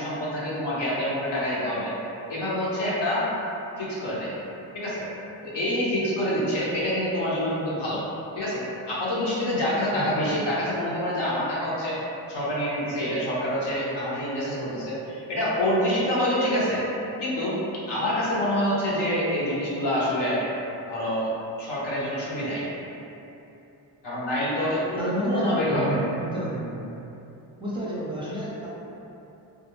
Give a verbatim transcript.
সম্পদ থাকে তোমাকে এত অ্যামাউন্টে টাকা দিতে হবে, এভাবে হচ্ছে একটা ফিক্স করে দেয়। ঠিক আছে? তো এই যে ফিক্স করে দিচ্ছে এটা কিন্তু তোমার জন্য কিন্তু ভালো। ঠিক আছে? আপাত দৃষ্টিতে যার কাছে টাকা বেশি তার কাছে মনে হতে পারে যে আমার টাকা হচ্ছে সরকার নিয়ে নিতেছে, এটা সরকার হচ্ছে আমাকে ইনজাস্টিস করতেছে। এটা ওর দৃষ্টিতে হয়তো ঠিক আছে, কিন্তু আমার কাছে মনে হয় হচ্ছে যে এই জিনিসগুলো আসলে ধরো সরকারের জন্য সুবিধাই। কারণ নাইলে তো হচ্ছে আহ, কোন হতে কোন পারে ভাবে এটা হবে। হতে পারে, বুঝতে পারছি বন্ধু। আসলে